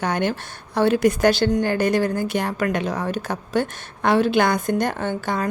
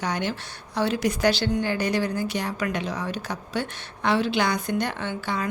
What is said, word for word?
കാര്യം ആ ഒരു പിസ്താഷ്യത്തിൻ്റെ ഇടയിൽ വരുന്ന ഗ്യാപ്പ് ഉണ്ടല്ലോ, ആ ഒരു കപ്പ് ആ ഒരു ഗ്ലാസിൻ്റെ കാണ